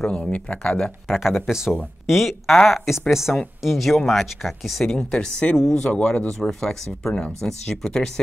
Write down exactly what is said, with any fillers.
pronome para cada, para cada pessoa. E a expressão idiomática, que seria um terceiro uso agora dos reflexive pronouns. Antes de ir para o terceiro,